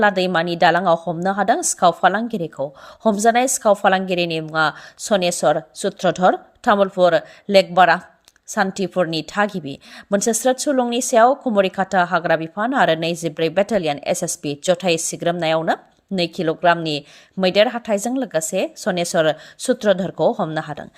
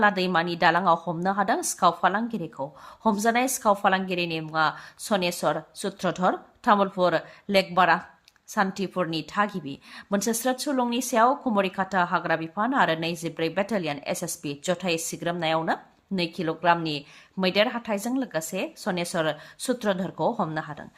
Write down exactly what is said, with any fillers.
दैमानि दालाङाव हमनो हादों सिखाव फालांगिरिखौ। हमजानाय सिखाव फालांगिरिनि मुङा सनेश्वर सूत्रधर, तामुलपुर लेकबारा सान्तिपुरनि थागिबि। मोनसे स्रोत सुलुंनि सायाव कुमरिकाटा हाग्रा बिफान आरो नैजिब्रै बेटालियन एस एस पि जथाय सिग्रोमनायावनो नै किल'ग्रामनि मैदेर हाथाइजों लोगोसे सनेश्वर सूत्रधरखौ हमनो हादों।